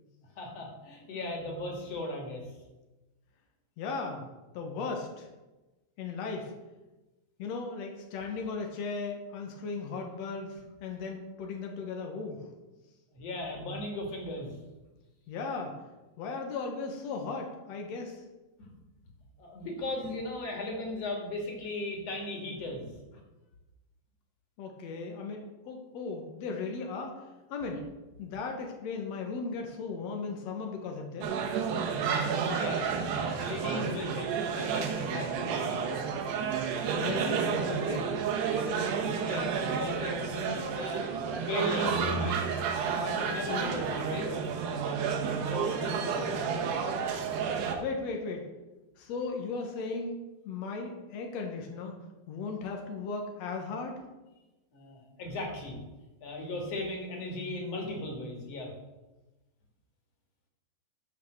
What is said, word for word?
Yeah, the bus showed, I guess. Yeah, the worst in life. You know, like standing on a chair, unscrewing hot bulbs, and then putting them together. Ooh. Yeah, burning your fingers. Yeah. Why are they always so hot? I guess. Uh, because, you know, halogans are basically tiny heaters. Okay. I mean, oh, oh, they really are. I mean, that explains my room gets so warm in summer because of this. Yeah, L E Ds with L E D lights. Wait, wait, wait. So you are saying my air conditioner won't have to work as hard? Exactly. Uh, you're saving energy in multiple ways. Yeah.